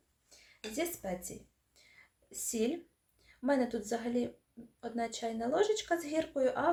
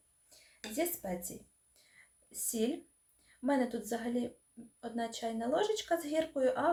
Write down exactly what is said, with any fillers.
Зі спецій. Сіль. У мене тут взагалі одна чайна ложечка з гіркою, а